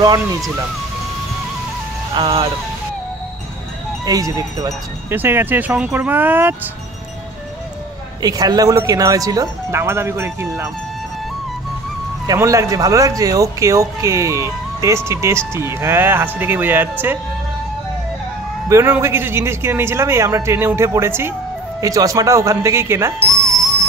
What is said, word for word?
Prawn নিয়েছিলাম। আর এই যে দেখতে পাচ্ছেন এসে গেছে শঙ্কর মাছ। এই খেলনাগুলো কেনা হয়েছিল, দামাদামি করে কিনলাম। কেমন লাগছে? ভালো লাগছে? ওকে ওকে, টেস্টি টেস্টি। হ্যাঁ, হাসি দেখেই বোঝা যাচ্ছে। বেরোনোর মুখে কিছু জিনিস কিনে নিয়েছিলাম। এই আমরা ট্রেনে উঠে পড়েছি। এই চশমাটা ওখান থেকেই কেনা।